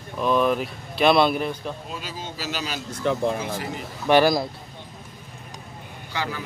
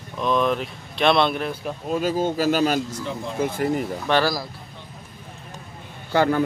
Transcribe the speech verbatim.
और क्या मांग रहे हो उसका? वो देखो कहना मैं इसका बारह लाख। बारह लाख करना